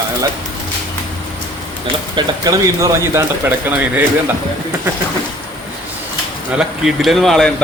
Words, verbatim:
നല്ല നല്ല പെടക്കണ മീൻ എന്ന് പറഞ്ഞാൽ ഇതാണ്ട പെടക്കണ മീൻ. ഇത് കണ്ട നല്ല കിടിലൻ വാളയുണ്ട.